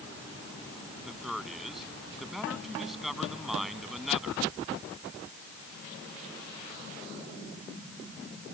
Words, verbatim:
The third is, the better to discover the mind of another.